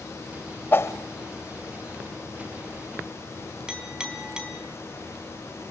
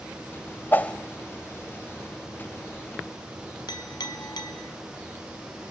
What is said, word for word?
(no speech)